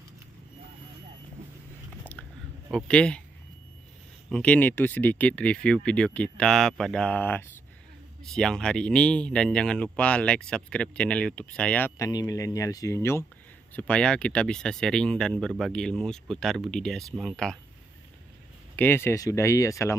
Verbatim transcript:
Oke, mungkin itu sedikit review video kita pada siang hari ini. Dan jangan lupa like, subscribe channel YouTube saya, Petani Milenial Sijunjung, supaya kita bisa sharing dan berbagi ilmu seputar budidaya semangka. Oke, saya sudahi. Assalamualaikum.